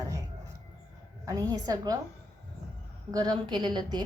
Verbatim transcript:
आहे आणि हे सगळं गरम केलेलं तेल